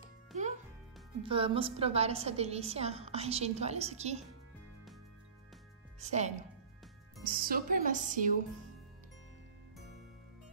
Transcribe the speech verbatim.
Hum, vamos provar essa delícia. Ai, gente, olha isso aqui. Sério, super macio.